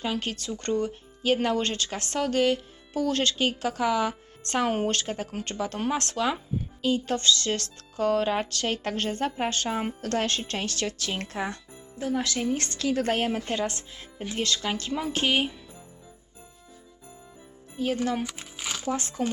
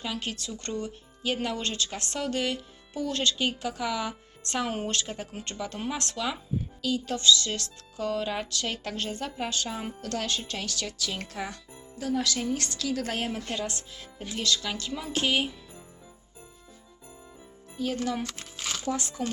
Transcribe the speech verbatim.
szklanki cukru, jedna łyżeczka sody, pół łyżeczki kakao, całą łyżkę taką czubatą masła. I to wszystko raczej, także zapraszam do dalszej części odcinka. Do naszej miski dodajemy teraz te dwie szklanki mąki, jedną płaską